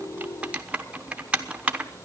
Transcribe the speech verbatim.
(no speech)